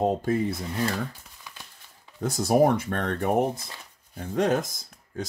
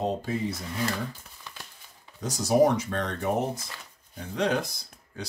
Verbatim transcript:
whole peas in here. This is orange marigolds, and this is